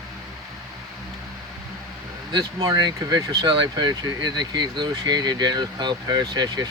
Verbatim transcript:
This morning, conventional satellite predator indicates low shade in Daniels Cloud Paracet